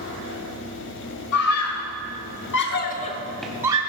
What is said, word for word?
(no speech)